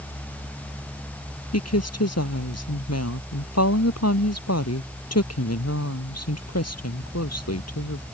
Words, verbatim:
He kissed his eyes and mouth, and falling upon his body, took him in her arms and pressed him closely to her.